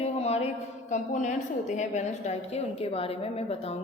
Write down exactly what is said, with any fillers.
जो हमारे कंपोनेंट्स होते हैं बैलेंस डाइट के, उनके बारे में मैं बताऊंगी।